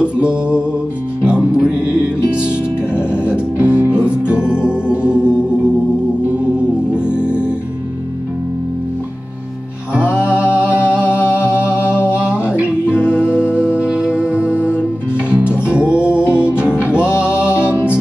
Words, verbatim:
of love, I'm really scared of going. How I yearn to hold you